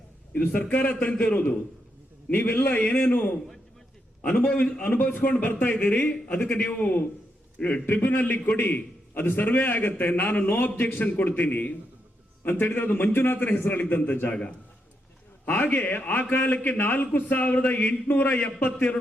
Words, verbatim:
ಇದು ಸರ್ಕಾರ ತಂದಿರೋದು. ನೀವೆಲ್ಲ ಏನೇನು ಅನುಭವಿ ಅನುಭವಿಸ್ಕೊಂಡು ಬರ್ತಾ ಇದ್ದೀರಿ, ಅದಕ್ಕೆ ನೀವು ಟ್ರಿಬ್ಯುನಲ್ ಕೊಡಿ, ಅದು ಸರ್ವೆ ಆಗತ್ತೆ, ನಾನು ನೋ ಅಬ್ಜೆಕ್ಷನ್ ಕೊಡ್ತೀನಿ ಅಂತ ಹೇಳಿದ್ರೆ ಅದು ಮಂಜುನಾಥನ ಹೆಸರಲ್ಲಿದ್ದಂತ ಜಾಗ. ಹಾಗೆ ಆ ಕಾಲಕ್ಕೆ ನಾಲ್ಕು ಸಾವಿರದ ಎಂಟುನೂರ ಎಪ್ಪತ್ತೆರಡು